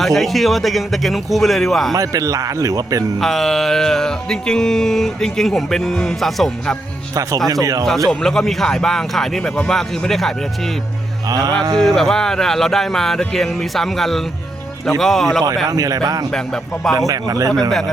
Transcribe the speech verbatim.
ใช้ชื่อว่าตะเกียงตะเกียงทั้งคู่ไปเลยดีกว่าไม่เป็นร้านหรือว่าเป็นเออจริงๆจริงๆผมเป็นสะสมครับสะสมอย่างเดียวสะสมแล้วก็มีขายบ้างขายนี่หมายความว่าคือไม่ได้ขายเป็นอาชีพแต่ว่าคือแบบว่าเราได้มาตะเกียงมีซ้ำกันแล้วก็เราก็แบ่งมีอะไรบ้างแบ่งแบบเบาๆแบ่งกันเล่น